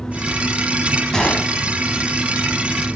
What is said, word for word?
(no speech)